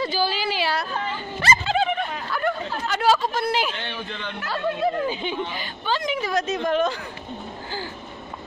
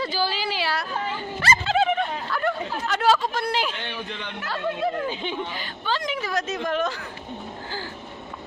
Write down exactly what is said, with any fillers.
Sejoli ini ya. Aduh, aduh aku pening. Aku pening. Pening tiba-tiba loh.